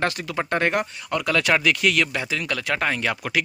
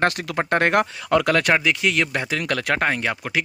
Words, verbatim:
Fantastic दुपट्टा रहेगा। और colour chart देखिए, ये बेहतरीन कलर चार्ट आएंगे आपको, ठीक।